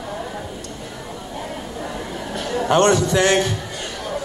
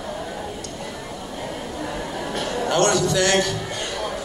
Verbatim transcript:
I want to thank